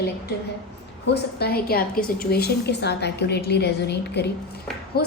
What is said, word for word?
collective है, हो सकता है कि आपके सिचुएशन के साथ एक्यूरेटली रेजोनेट करे, हो